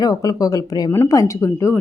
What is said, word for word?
ఒకరికొకరు ప్రేమను పంచుకుంటూ